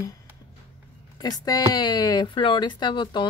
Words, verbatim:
este flor, este botón